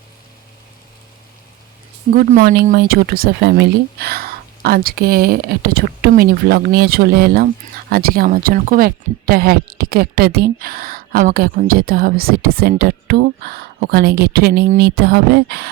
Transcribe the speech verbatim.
Good morning my ছোটসা family. আজকে একটা ছোট্ট মিনি ব্লগ নিয়ে চলে এলাম। আজকে আমার জন্য খুব একটা হ্যাকটিক একটা দিন। আমাকে এখন যেতে হবে সিটি সেন্টার টু, ওখানে গিয়ে ট্রেনিং নিতে হবে।